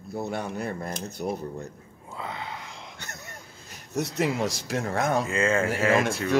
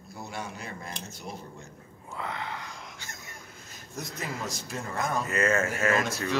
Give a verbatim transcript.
Go down there, man. It's over with. Wow. This thing must spin around. Yeah, it had to.